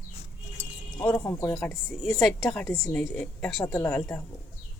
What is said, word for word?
ওরকম করে কাটিছি, এই সাইডটা কাটিছি না, একসাথে লাগাইতে হবে।